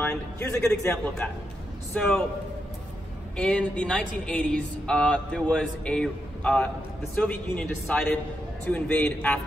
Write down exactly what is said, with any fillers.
Here's a good example of that. So in the nineteen eighties, uh, there was a, uh, the Soviet Union decided to invade Afghanistan.